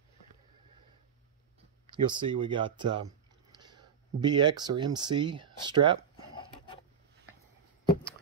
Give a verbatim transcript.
You'll see we got uh, B X or M C strap.